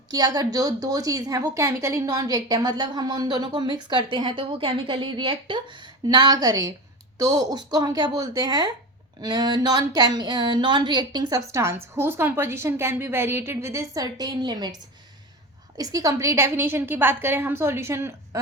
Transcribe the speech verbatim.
कि अगर जो दो चीज़ हैं वो केमिकली नॉन रिएक्ट है, मतलब हम उन दोनों को मिक्स करते हैं तो वो केमिकली रिएक्ट ना करे, तो उसको हम क्या बोलते हैं, non came non reacting substance whose composition can be वेरिएटेड with a certain limits. इसकी कंप्लीट डेफिनेशन की बात करें हम, सॉल्यूशन